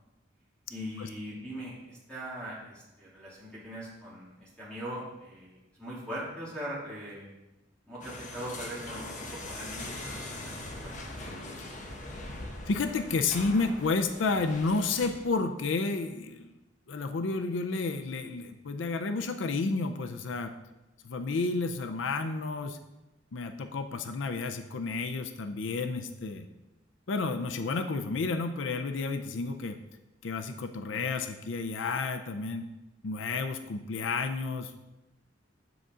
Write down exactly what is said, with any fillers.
Pues Y dime, esta, este, relación que tienes con este amigo, eh, ¿es muy fuerte? O sea, eh, ¿cómo te ha afectado tal vez cuando platico con él tus relaciones personales? Fíjate que sí me cuesta, no sé por qué, a lo mejor yo yo le le le pues, le agarré mucho cariño, pues, o sea, su familia, sus hermanos, me ha tocado pasar Navidad así con ellos también, este, bueno, Nochebuena con mi familia, ¿no? Pero ya el día veinticinco que que vas y cotorreas aquí y allá, también nuevos, cumpleaños.